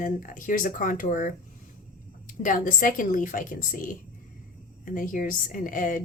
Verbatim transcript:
And here's a contour down the second leaf I can see. And then here's an edge